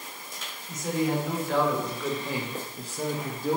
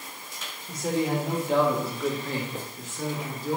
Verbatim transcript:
He said he had no doubt it was a good thing. The senator